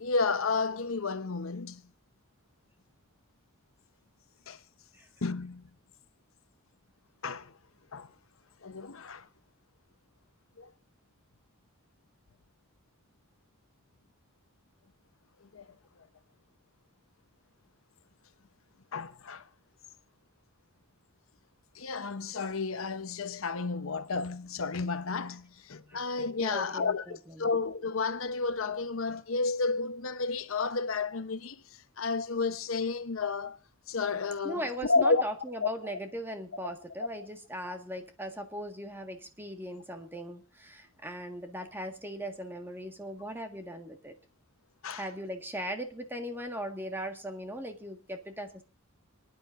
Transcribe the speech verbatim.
Yeah, uh, give me one moment. Hello? Yeah, I'm sorry. I was just having a water. Sorry about that. Uh, yeah, Okay, no uh, problem. so the one that you were talking about, yes, the good memory or the bad memory, as you were saying, uh, so, No, uh, I was not talking about negative and positive. I just asked, like, uh, suppose you have experienced something and that has stayed as a memory. So, what have you done with it? Have you like shared it with anyone, or there are some, you know, like you kept it as a